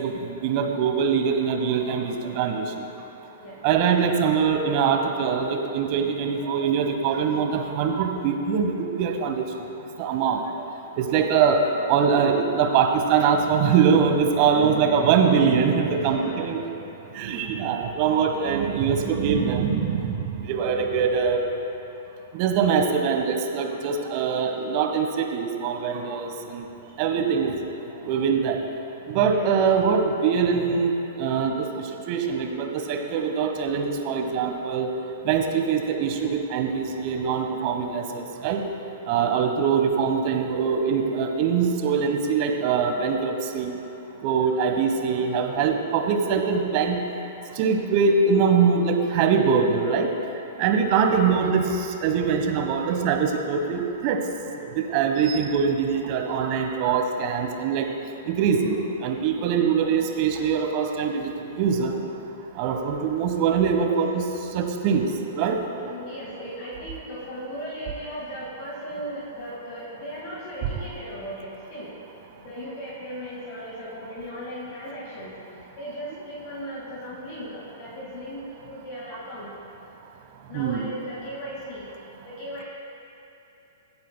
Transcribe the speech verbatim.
being a global leader in a real-time digital transition. I read like somewhere in an article like in twenty twenty-four, India recorded more than one hundred billion U P I transactions. It's the amount. It's like a, all uh, the Pakistan asks for a loan is almost like a one billion. And the company, yeah, from what and UNESCO gave them, divided together. There's the massive and it's like just uh, not in cities, small vendors and everything is within that. But uh, what we are in uh, the situation, like but the sector without challenges, for example, banks still face the issue with N P C A, non-performing assets, right? Uh, although reforms in, uh, in uh, insolvency like uh, bankruptcy code, I B C have helped public sector bank still create in a like heavy burden, right? And we can't ignore this, as you mentioned about the cybersecurity threats with everything going digital, online fraud, scams, and like increasing. And people in rural areas, especially are a first-time digital user, are often the most vulnerable for this, such things, right? Yes, yes. I think uh, for rural areas, the person, the, the, they are not so educated about it still. The U P I payments or like suppose any online transactions, they just click on uh, some link that is linked to their account. Hmm. Nowadays, the K Y C, the K Y C